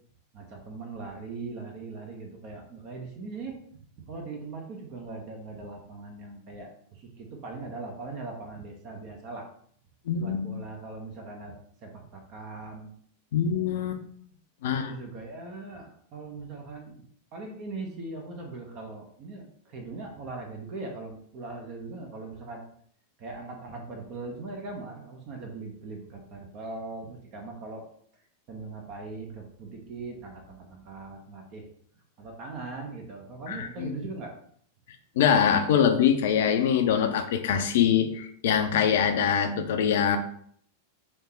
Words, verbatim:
ngajak teman lari lari lari gitu, kayak kayak di sini sih. Kalau di tempatku juga nggak ada nggak ada lapangan yang kayak khusus gitu, paling ada lapangannya lapangan desa biasalah buat hmm. bola, kalau misalkan ada sepak takraw. Hmm. Nah itu juga ya, kalau misalkan paling ini sih aku sambil, kalau ini kayaknya olahraga juga ya, kalau olahraga juga kalau misalkan kayak angkat-angkat barbel, cuma di kamar aku sengaja beli beli bekas barbel terus di kamar, kalau sambil ngapain gabut dikit, angkat-angkat-angkat latih atau tangan gitu. Kalau kamu kayak gitu juga nggak? Enggak, aku lebih kayak ini download aplikasi yang kayak ada tutorial